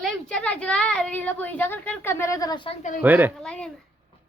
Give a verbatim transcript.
विचार राजला कॅमेरा जरा सांग त्याला.